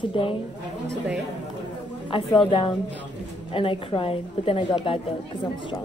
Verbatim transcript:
Today, today, I fell down and I cried, but then I got back up because I'm strong.